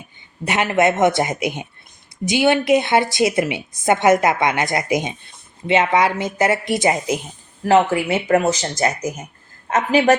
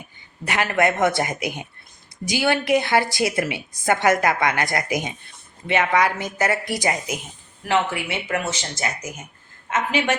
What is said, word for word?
धन वैभव चाहते हैं। जीवन के हर क्षेत्र में सफलता पाना चाहते हैं। व्यापार में तरक्की चाहते हैं। नौकरी में प्रमोशन चाहते हैं। अपने